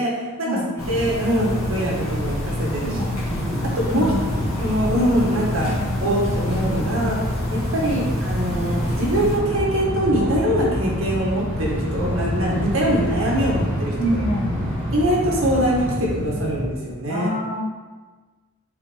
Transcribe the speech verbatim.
なんかで、うん、親に稼いでるし、あともう、うん、なんか大きく思うのが、やっぱりあの自分の経験と似たような経験を持ってる人、なな似たような悩みを持ってる人が、意外と相談に来てくださるんですよね。